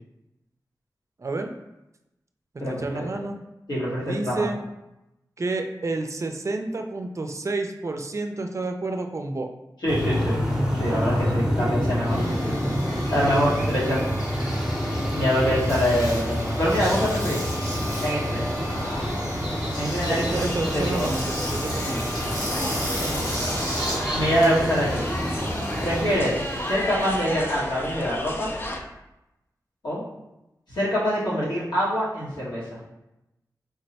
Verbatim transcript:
A ver, me está echando la mano. Sí, creo que este está. Dice que el sesenta punto seis por ciento está de acuerdo con vos. Sí, sí, sí. Sí, la verdad es que sí, también se mejor. Es mejor que le echan. Ya lo que está de... Pero mira, vamos a subir. En este. En este ya esto es un texto. Mira la lista de aquí. ¿Prefieres ser capaz de leer a través de la ropa o ser capaz de convertir agua en cerveza?